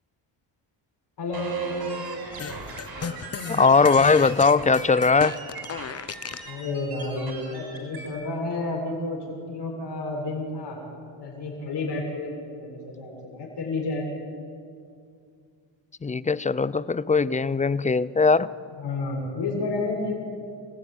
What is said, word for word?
Hello. और भाई बताओ क्या चल रहा है। अरे भाई कुछ नहीं चल रहा है, अभी तो छुट्टियों का दिन था। ऐसे ही खाली बैठे हुए थे तो सोचा आपसे बात कर ली जाए। ठीक है चलो तो फिर कोई गेम वेम खेलते हैं यार। हाँ, क्विज वगैरह खेल।